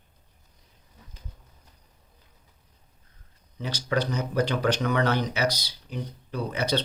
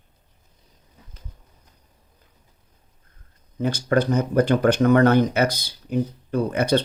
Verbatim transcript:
next प्रश्न है बच्चों प्रश्न number nine, x into x